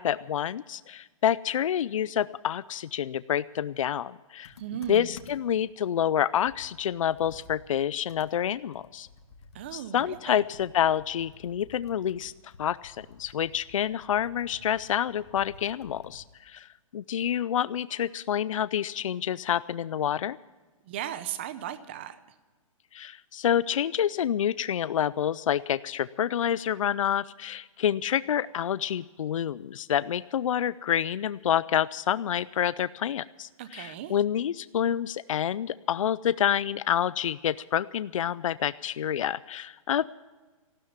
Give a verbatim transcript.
At once, bacteria use up oxygen to break them down. This Mm. can lead to lower oxygen levels for fish and other animals. Oh, Some really? types of algae can even release toxins, which can harm or stress out aquatic animals. Do you want me to explain how these changes happen in the water? Yes, I'd like that. So, changes in nutrient levels, like extra fertilizer runoff, can trigger algae blooms that make the water green and block out sunlight for other plants. Okay. When these blooms end, all the dying algae gets broken down by bacteria. A